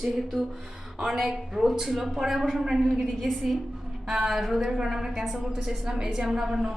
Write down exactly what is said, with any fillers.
যেহেতু অনেক রোদ ছিল, পরে অবশ্য আমরা নীলগিরি গেছি, রোদের কারণে আমরা ক্যান্সেল করতে চাইছিলাম। এই যে আমরা আবার